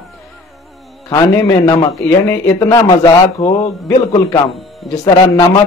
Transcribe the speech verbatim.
खाने में नमक यानी इतना मजाक हो बिल्कुल कम, जिस तरह नमक